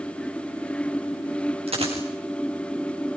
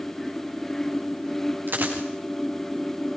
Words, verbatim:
(no speech)